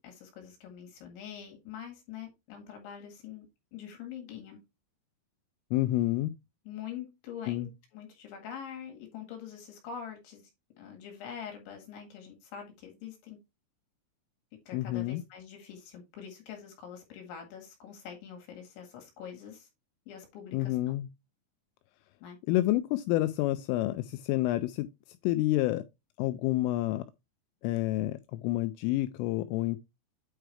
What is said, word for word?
essas coisas que eu mencionei, mas, né, é um trabalho, assim, de formiguinha. Uhum. Muito lento, Sim. muito devagar e com todos esses cortes, hã, de verbas, né, que a gente sabe que existem. Fica cada vez Uhum. mais difícil, por isso que as escolas privadas conseguem oferecer essas coisas e as públicas não. Uhum. Né. E levando em consideração essa esse cenário, você você teria alguma, eh, alguma dica ou ou en